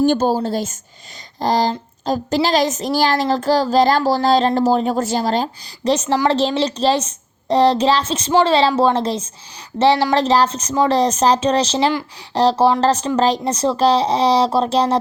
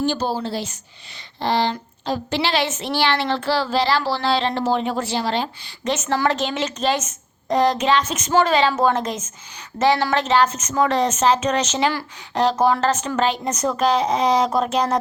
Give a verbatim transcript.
ഇങ്ങ് പോകുന്നു ഗൈസ്. പിന്നെ ഗൈസ് ഇനി ഞാൻ നിങ്ങൾക്ക് വരാൻ പോകുന്ന രണ്ട് മോഡിനെ കുറിച്ച് ഞാൻ പറയാം ഗൈസ്. നമ്മുടെ ഗെയിമിലേക്ക് ഗൈസ് ഗ്രാഫിക്സ് മോഡ് വരാൻ പോവാണ് ഗൈസ്. അതായത് നമ്മുടെ ഗ്രാഫിക്സ് മോഡ് സാറ്റുറേഷനും കോൺട്രാസ്റ്റും ബ്രൈറ്റ്നസ്സും ഒക്കെ കുറയ്ക്കാവുന്ന